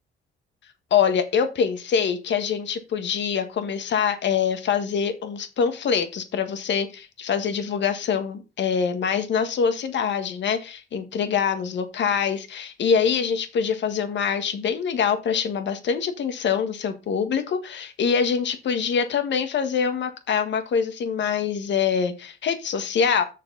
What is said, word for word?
Olha, eu pensei que a gente podia começar, eh, fazer uns panfletos para você fazer divulgação, eh, mais na sua cidade, né, entregar nos locais, e aí a gente podia fazer uma arte bem legal para chamar bastante atenção do seu público, e a gente podia também fazer uma eh, uma coisa, assim, mais, eh, rede social.